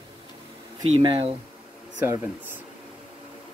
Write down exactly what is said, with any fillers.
female servants.